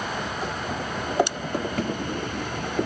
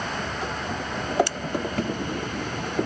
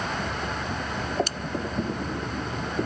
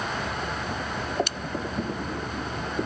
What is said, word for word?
(no speech)